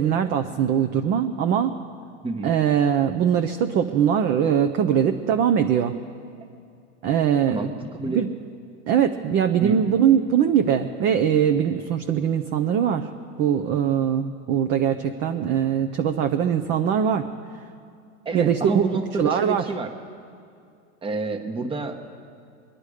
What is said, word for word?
Bunlar da aslında uydurma ama Hı hı. e, bunlar işte toplumlar e, kabul edip devam ediyor. E, Tamam, kabul bir- ediyorum. evet ya Hı. bilim bunun bunun gibi ve e, bil- sonuçta bilim insanları var. Bu e, uğurda gerçekten e, çaba sarf eden insanlar var. Ya da Evet işte ama bu noktada hukukçular şöyle bir var. şey var. Ee, burada